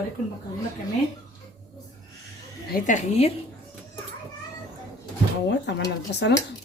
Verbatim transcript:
اوريكم المكرونه كمان اهي تغيير اهوت. عملنا البصله